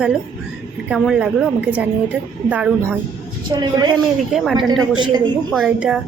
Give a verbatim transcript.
Hello, কেমন লাগলো আমাকে জানিয়ে, এটা দারুণ হয়। চলো এবারে আমি এদিকে মাটনটা বসিয়ে দেবো। কড়াইটা